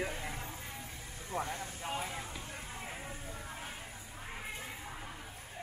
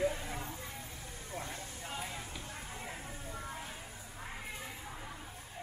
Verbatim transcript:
ก่อนนะ